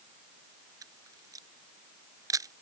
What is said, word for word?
(no speech)